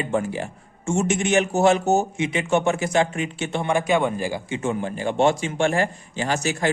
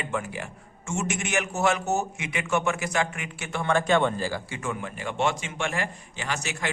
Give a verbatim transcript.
बन गया। Two degree alcohol को हीटेड कॉपर के साथ ट्रीट किए तो हमारा क्या बन जाएगा, कीटोन बन जाएगा। बहुत सिंपल है। यहाँ से एक